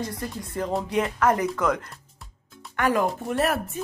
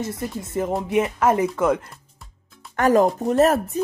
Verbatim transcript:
Je sais qu'ils seront bien à l'école. Alors, pour leur dire